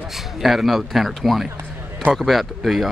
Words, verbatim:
add another ten or twenty. Talk about the uh,